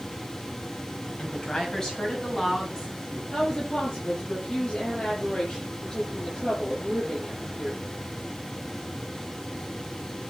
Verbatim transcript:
And the drivers herded the logs. How was it possible to refuse Anne Adoration for taking the trouble of living at the pier?